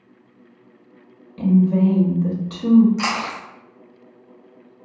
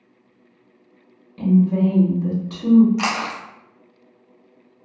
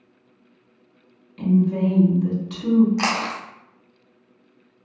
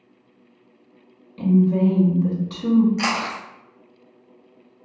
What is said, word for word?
In vain the two